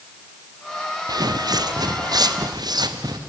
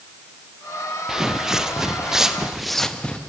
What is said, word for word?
(no speech)